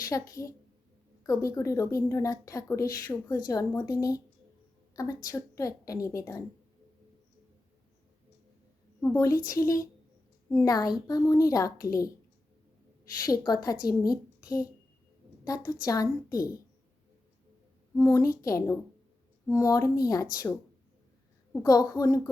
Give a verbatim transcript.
বৈশাখে কবিগুরু রবীন্দ্রনাথ ঠাকুরের শুভ জন্মদিনে আমার ছোট্ট একটা নিবেদন। বলেছিলে নাই বা মনে রাখলে, সে কথা যে মিথ্যে তা তো জানতে। মনে কেন মর্মে আছো গহন